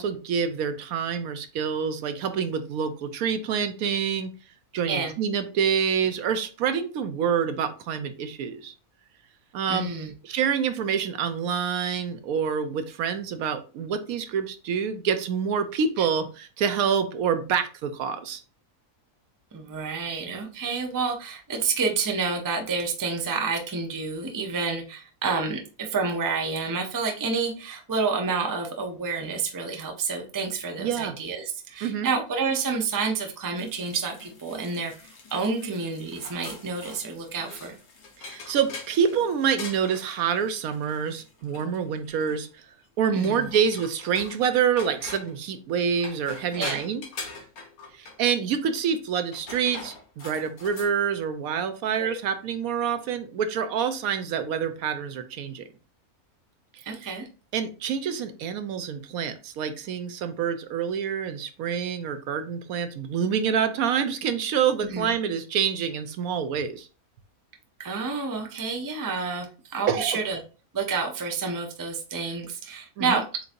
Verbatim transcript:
also give their time or skills, like helping with local tree planting, joining Yeah. cleanup days, or spreading the word about climate issues. Um, Mm. Sharing information online or with friends about what these groups do gets more people to help or back the cause. Right. Okay. Well, it's good to know that there's things that I can do even um, from where I am. I feel like any little amount of awareness really helps. So thanks for those Yeah. ideas. hmm Now, what are some signs of climate change that people in their own communities might notice or look out for? So people might notice hotter summers, warmer winters, or more Mm, days with strange weather like sudden heat waves or heavy yeah. rain. And you could see flooded streets, dried up rivers, or wildfires Right. happening more often, which are all signs that weather patterns are changing. Okay. And changes in animals and plants, like seeing some birds earlier in spring or garden plants blooming at odd times, can show the Mhm. climate is changing in small ways. Oh, okay. Yeah. I'll be sure to look out for some of those things. Mhm. Now,